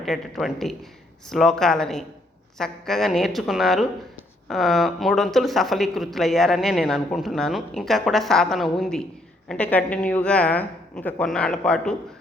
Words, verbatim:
పెట్టేటటువంటి శ్లోకాలని చక్కగా నేర్చుకున్నారు. మూడొంతులు సఫలీకృతులయ్యారనే నేను అనుకుంటున్నాను. ఇంకా కూడా సాధన ఉంది, అంటే కంటిన్యూగా ఇంకా కొన్నాళ్ల పాటు